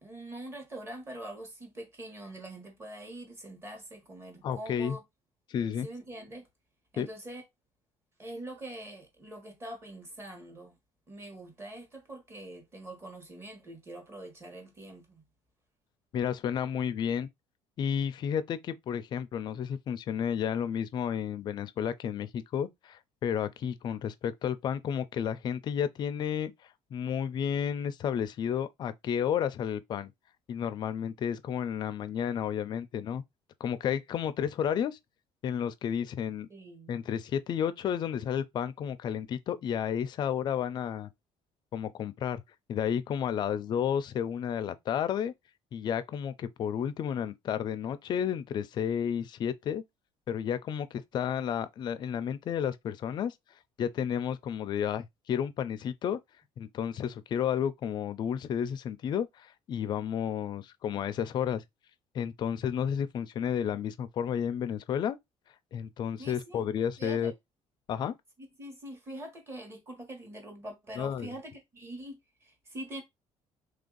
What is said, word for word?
un, no un restaurante, pero algo sí pequeño donde la gente pueda ir, sentarse, comer Ah, ok. cómodo, Sí, sí, ¿sí me sí. entiendes? Sí. Entonces, es lo que, lo que he estado pensando. Me gusta esto porque tengo el conocimiento y quiero aprovechar el tiempo. Mira, suena muy bien. Y fíjate que, por ejemplo, no sé si funcione ya lo mismo en Venezuela que en México, pero aquí con respecto al pan, como que la gente ya tiene muy bien establecido a qué hora sale el pan. Y normalmente es como en la mañana, obviamente, ¿no? Como que hay como tres horarios en los que dicen Sí. entre siete y ocho es donde sale el pan como calentito y a esa hora van a como comprar. Y de ahí como a las doce una de la tarde, y ya como que por último en la tarde noche, entre seis siete, pero ya como que está la, la- en la mente de las personas, ya tenemos como de, ay, quiero un panecito, entonces, o quiero algo como dulce de ese sentido, y vamos como a esas horas. Entonces, no sé si funcione de la misma forma allá en Venezuela, Sí, entonces sí, podría ser, fíjate. ajá, Sí, sí, sí, fíjate que, disculpa que te interrumpa, pero no, fíjate que aquí sí